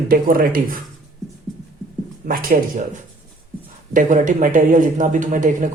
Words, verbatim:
decorative material decorative material जितना भी तुम्हें देखने को